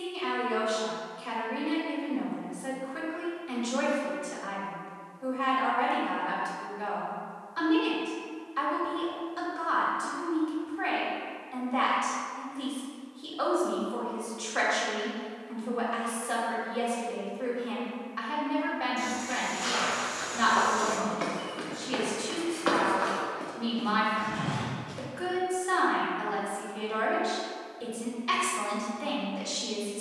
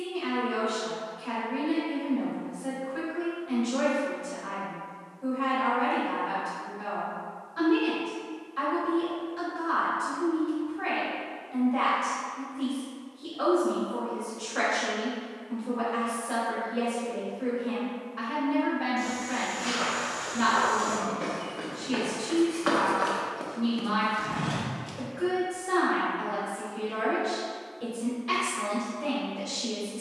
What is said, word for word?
Seeing Alyosha, Katerina Ivanovna said quickly and joyfully to Ivan, who had already got up to go, "A minute! I will be a god to whom he can pray, and that, at least, he owes me for his treachery, and for what I suffered yesterday through him. I have never been his friend here, not for a moment. She is too proud to meet my friend. A good sign, Alexei Fyodorich. It's an excellent thing that she is